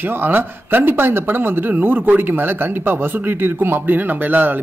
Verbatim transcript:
ஆனால் கண்டிப்பாக இந்த படம் வந்துட்டு நூறு கோடிக்கு மேலே கண்டிப்பாக வசூலிட்டு இருக்கும் அப்படின்னு நம்ம எல்லா